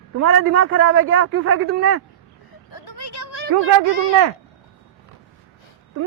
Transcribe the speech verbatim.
तुम्हारा दिमाग खराब है क्या? क्यों फेंकी तुमने? तो तुम्हें क्या क्यों फेंकी तुमने?